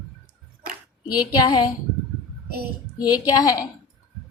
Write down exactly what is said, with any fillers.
ये क्या है? ए, ये क्या है?